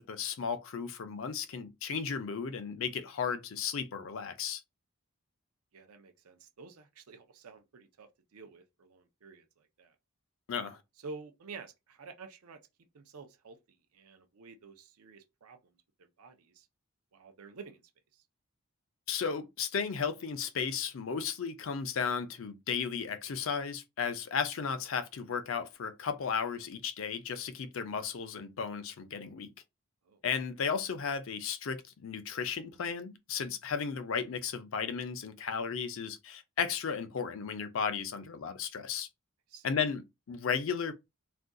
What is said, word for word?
with a small crew for months can change your mood and make it hard to sleep or relax. Yeah, that makes sense. Those actually all sound pretty tough to deal with for long periods like that. Uh, So let me ask, how do astronauts keep themselves healthy and avoid those serious problems with their bodies while they're living in space? so, staying healthy in space mostly comes down to daily exercise, as astronauts have to work out for a couple hours each day just to keep their muscles and bones from getting weak. Oh, And they also have a strict nutrition plan, since having the right mix of vitamins and calories is extra important when your body is under a lot of stress. I And see. then regular